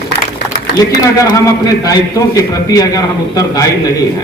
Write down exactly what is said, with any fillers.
लेकिन अगर हम अपने दायित्वों के प्रति अगर हम उत्तरदायी नहीं हैं,